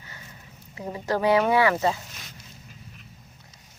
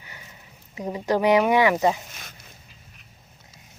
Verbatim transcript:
นี่เป็นตัวแม่งามจ้ะ